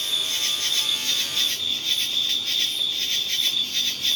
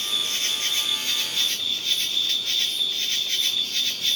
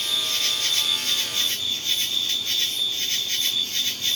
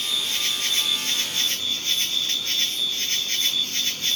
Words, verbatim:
(no speech)